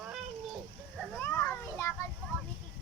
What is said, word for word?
May lakad po kami